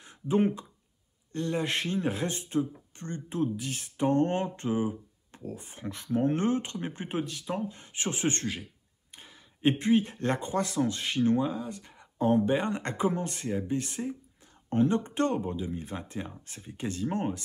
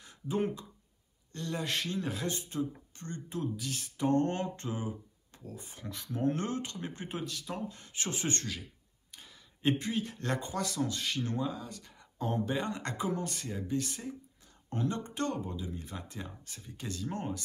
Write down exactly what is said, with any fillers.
Donc, la Chine reste plutôt distante, euh, oh, franchement neutre, mais plutôt distante sur ce sujet. Et puis, la croissance chinoise en berne a commencé à baisser en octobre deux mille vingt et un. Ça fait quasiment